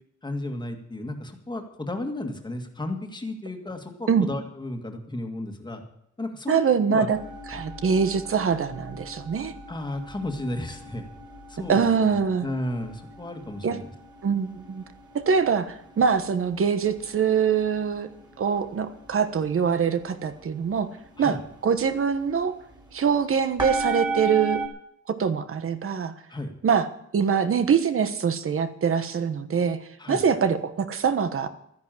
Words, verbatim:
感じでもないっていう、なんかそこはこだわりなんですかね。完璧主義というか、そこはうん。こだわりの部分かなっていう風に思うんですが、ま、なんかそうい多分、ま、ったところはだから芸術肌なんでしょうね。ああ、かもしれないですね。うそうですね。うーん。ん、そこはあるかもしいや、れないです。うん、例えば、まあ、その芸術をの家と言われる方っていうのも、はい。ま、ご自分の表現でされてることもあれば、はい。ま、今ね、ビジネスとしてやってらっしゃるので、まはい。ずやっぱりお客様が